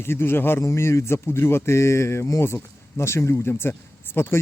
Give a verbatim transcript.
які дуже гарно вміють запудрювати мозок нашим людям. Це спадкоємці.